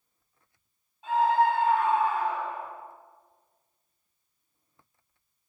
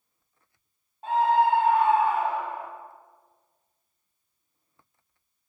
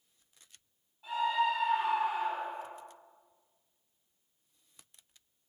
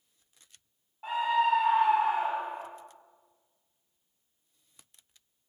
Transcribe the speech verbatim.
(no speech)